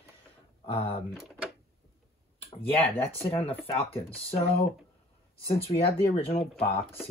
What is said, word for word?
Um, yeah, that's it on the Falcon. So, since we have the original box